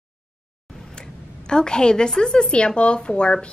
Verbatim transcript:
Okay, this is a sample for